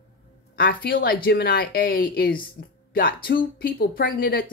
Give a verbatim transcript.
I feel like Gemini A is got two people pregnant at the